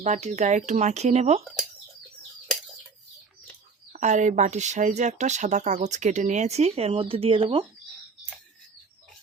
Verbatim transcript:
বাটির গায়ে একটু মাখিয়ে নেব। আর এই বাটির সাইজে একটা সাদা কাগজ কেটে নিয়েছি, এর মধ্যে দিয়ে দেব।